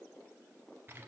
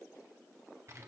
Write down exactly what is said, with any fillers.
(no speech)